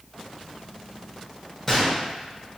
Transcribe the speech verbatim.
(no speech)